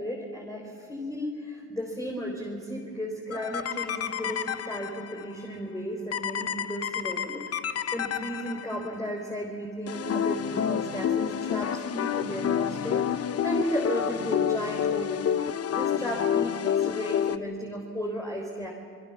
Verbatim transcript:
And I feel the same urgency because climate change is directly tied to pollution in ways that many people still overlook. Increasing carbon dioxide, methane, and other greenhouse gases trap heat in the atmosphere, turning the Earth into a giant oven. This trapped heat makes the rate the melting of polar ice cap